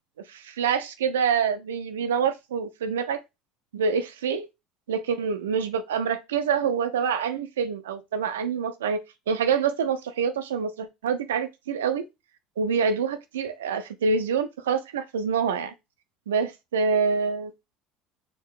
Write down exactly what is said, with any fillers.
فلاش كده بي بينوّر ف في دماغك بإفيه، لكن مش بابقى مركّزة هو تبع أنهي فيلم أو تبع أنهي مسرحية، يعني حاجات بس المسرحيات عشان المسرحيات دي اتعادت كتير أوي، وبيعيدوها كتير آآ في التلفزيون، فخلاص إحنا حفظناها يعني، بس